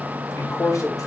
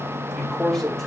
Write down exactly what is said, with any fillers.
concourse of